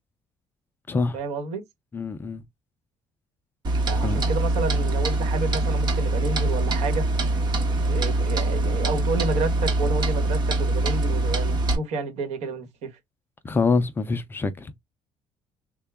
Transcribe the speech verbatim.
صح. فاهم قصدي؟ امم. عشان كده مثلا لو انت حابب مثلا ممكن نبقى ننزل ولا حاجه، إيه، يعني او تقول لي مدرستك وانا اقول لي مدرستك ونبقى ننزل ونشوف يعني الدنيا كده ونتفق. خلاص مفيش مشاكل.